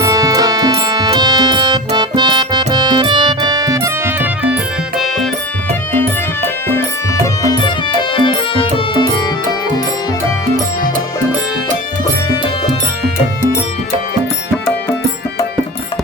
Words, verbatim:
(no speech)